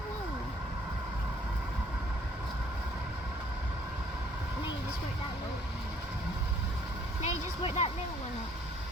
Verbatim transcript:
No, you just work that little one. No, you just work that little one up.